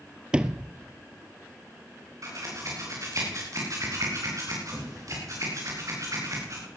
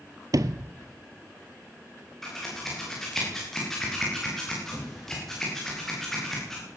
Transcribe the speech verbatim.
(no speech)